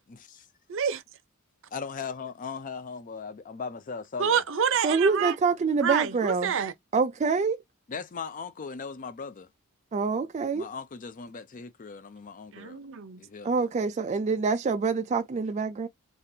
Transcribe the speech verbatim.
Me. I don't have home. I don't have homeboy. I'm by myself. So who? Who that? So who's that talking in the right. background? Who's that? Okay. That's my uncle, and that was my brother. Oh, okay. My uncle just went back to his crib, and I'm in my own crib. Oh, okay. So, and then that's your brother talking in the background?